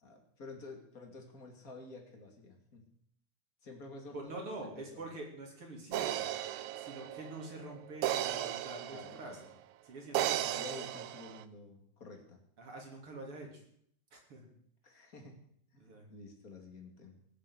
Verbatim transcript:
Ah, pero entonces, pero entonces, ¿cómo él sabía que lo hacía? Siempre fue solo Pues no, por no, es sentirse. porque no es que lo hiciera, sino que no se rompe la, la- esa frase. Sigue siendo la La ley misma. sigue siendo correcta. Ajá, así nunca lo haya hecho. O sea, Listo, la siguiente.